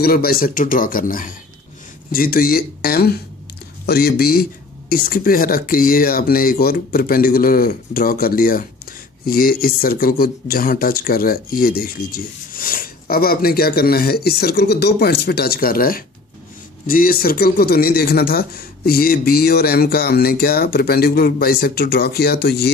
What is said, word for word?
Rectangular bisector draw करना है जी। तो ये एम और ये बी, इसके पे रख के ये आपने एक और परपेंडिकुलर ड्रॉ कर लिया। ये इस सर्कल को जहाँ टच कर रहा है ये देख लीजिए। अब आपने क्या करना है, इस सर्कल को दो पॉइंट्स पे टच कर रहा है जी। ये सर्कल को तो नहीं देखना था, ये बी और एम का हमने क्या परपेंडिकुलर बाइसेक्टर ड्रॉ किया, तो ये